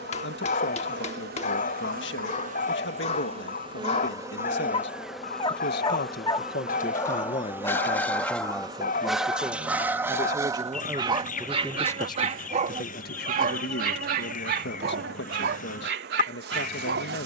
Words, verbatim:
and took thought of what the old brass shelf, which had been brought there from the bin in the cellars. It was part of the quantity of fine wine laid by by John Mallathorpe years before, and its original owner would have been disgusted to think that it should ever be used for the mere purpose of quenching thirst, and if that had only known